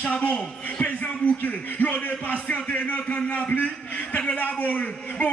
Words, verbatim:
Chabon, paysan bouquet, ils ont dépassé dans la pluie, dans la boue.